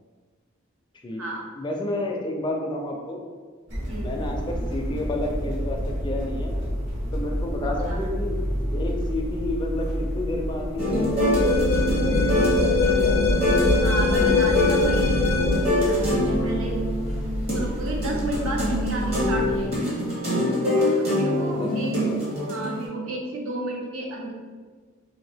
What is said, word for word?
ठीक है। हाँ। वैसे मैं एक बात बताऊं आपको, जी। मैंने आज तक सीटी वाला केस वैसे किया नहीं है, तो मेरे को बता अच्छा। सकते हो कि एक सीटी मतलब कितनी देर में आती है? हाँ मैं बता रही हूँ भाई, दस मिनट पहले रुकोगे, दस मिनट बाद सीटी आनी स्टार्ट हो जाएगी। फिर वो एक हाँ फिर वो एक से दो मिनट के अंदर